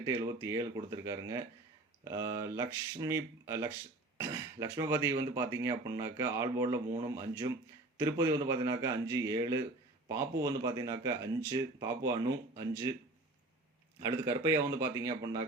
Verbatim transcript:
எழுபத்தி ஏழு கொடுத்துருக்காருங்க. லக்ஷ்மி லக்ஷ் லக்ஷ்மிபதி வந்து பார்த்தீங்க அப்படின்னாக்கா ஆல் போர்டில் மூணும் அஞ்சும், திருப்பதி வந்து பார்த்தீங்கன்னாக்கா அஞ்சு ஏழு, பாப்பு வந்து பார்த்தீங்கன்னாக்கா அஞ்சு, பாப்பு அணு அஞ்சு, அடுத்து கருப்பையா வந்து பார்த்தீங்க அப்படின்னாக்கா